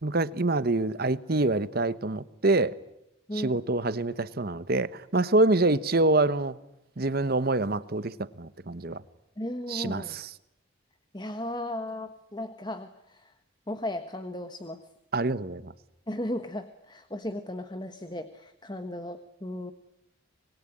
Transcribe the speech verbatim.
昔、今でいう アイティー をやりたいと思って、仕事を始めた人なので、うん、まあそういう意味じゃ一応、あの、自分の思いは全うできたかなって感じはします。いやー、なんか、もはや感動します。ありがとうございます。なんか、お仕事の話で感動。うん